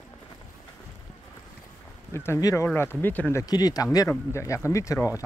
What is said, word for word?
일단 위로 올라왔다. 밑으로 이제 길이 딱 내려, 이제 약간 밑으로